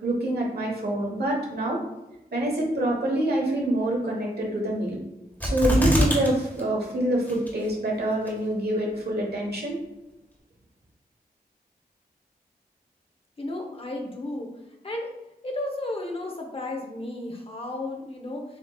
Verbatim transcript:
looking at my phone. But now, when I sit properly, I feel more connected to the meal. So, do you think the, uh, feel the food tastes better when you give it full attention? You know, I do. And it also, you know, surprised me how, you know,